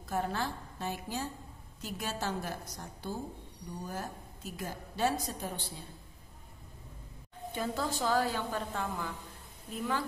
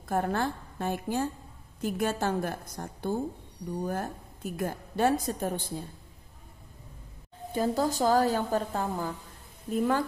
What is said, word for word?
karena naiknya tiga tangga, satu, dua, tiga, dan seterusnya. Contoh soal yang pertama, lima